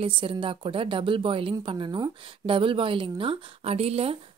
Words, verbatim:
இருந்தால் கூட double boiling பண்ணணும். டபுள் பாயிலிங்னா அடியில்